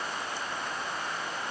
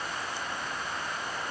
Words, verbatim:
(no speech)